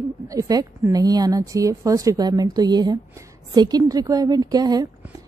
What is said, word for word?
Effect नहीं आना चाहिए। फर्स्ट रिक्वायरमेंट तो ये है। सेकंड रिक्वायरमेंट क्या है